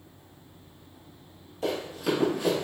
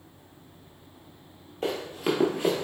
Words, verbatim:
(no speech)